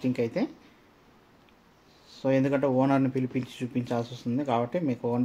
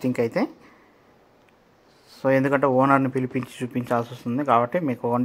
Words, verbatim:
Think అయితే. So ఎందుకంటే ఓనర్ని పిలిపించి చూపించాల్సి వస్తుంది కాబట్టి మీకు